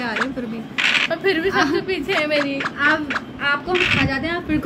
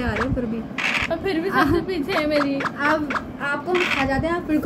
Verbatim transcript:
आ रहे हैं फिर भी, और फिर भी सबसे पीछे है मेरी। अब आपको हम खा जाते हैं फिर